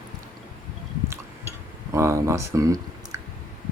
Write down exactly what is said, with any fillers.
와, 맛은